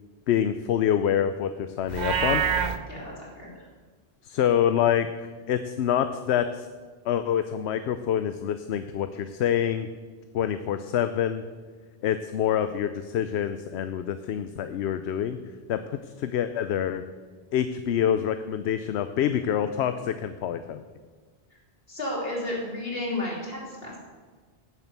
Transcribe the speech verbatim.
being fully aware of what they're signing up on. Yeah, that's awkward. So like, it's not that, oh, it's a microphone is listening to what you're saying twenty-four seven. It's more of your decisions and with the things that you're doing that puts together H B O's recommendation of Baby Girl, Toxic, and Polytopy. So is it reading my text message?